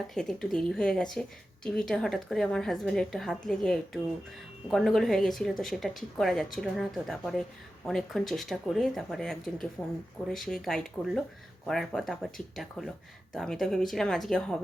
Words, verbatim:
খেতে একটু দেরি হয়ে গেছে। টিভিটা হঠাৎ করে আমার হাজব্যান্ডের একটু হাত লেগে একটু গন্ডগোল হয়ে গেছিলো, তো সেটা ঠিক করা যাচ্ছিলো না। তো তারপরে অনেকক্ষণ চেষ্টা করে তারপরে একজনকে ফোন করে সে গাইড করলো, করার পর তারপর ঠিকঠাক হলো। তো আমি তো ভেবেছিলাম আজকে হবে